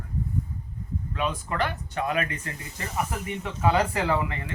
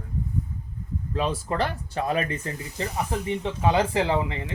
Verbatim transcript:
Blouse కూడా చాలా డీసెంట్గా ఇచ్చాడు. అసలు దీంట్లో కలర్స్ ఎలా ఉన్నాయి